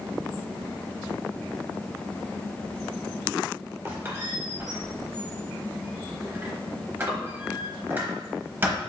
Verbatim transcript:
(no speech)